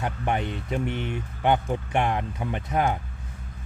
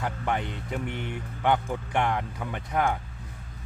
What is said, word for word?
ถัดไปจะมีปรากฏการณ์ธรรมชาติ